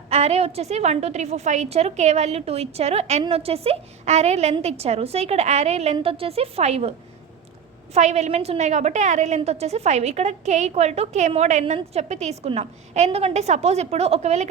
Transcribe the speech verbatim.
యారే వచ్చేసి one two three four five ఇచ్చారు, కే value two ఇచ్చారు, ఎన్ వచ్చేసి యారే లెంత్ ఇచ్చారు. సో ఇక్కడ యారే లెంత్ వచ్చేసి ఫైవ్ ఫైవ్ ఎలిమెంట్స్ ఉన్నాయి కాబట్టి యారే లెంత్ వచ్చేసి ఫైవ్. ఇక్కడ కే ఈక్వల్ టు కే మోడ్ ఎన్ అని చెప్పి తీసుకున్నాం. ఎందుకంటే సపోజ్ ఇప్పుడు ఒకవేళ ఇక్కడ